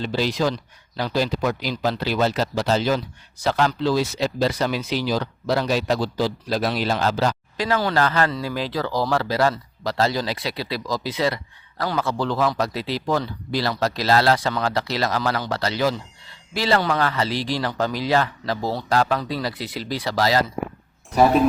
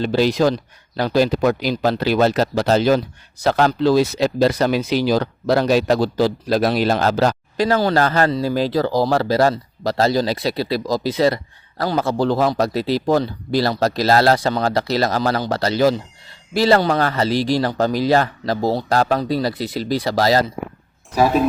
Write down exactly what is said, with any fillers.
celebration ng twenty-fourth Infantry Wildcat Battalion sa Camp Luis F. Bersamin Senior, Barangay Tagudtod, Lagangilang, Abra. Pinangunahan ni Major Omar Beran, Battalion Executive Officer, ang makabuluhang pagtitipon bilang pagkilala sa mga dakilang ama ng batalyon bilang mga haligi ng pamilya na buong tapang ding nagsisilbi sa bayan. Sa ating